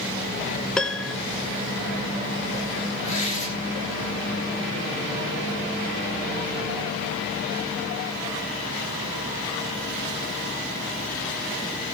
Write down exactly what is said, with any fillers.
(no speech)